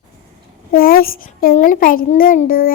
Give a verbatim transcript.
ഞങ്ങൾ പരുന്ത് കണ്ടു.